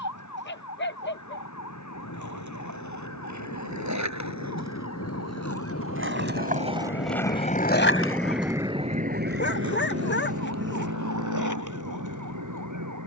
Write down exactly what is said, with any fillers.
(no speech)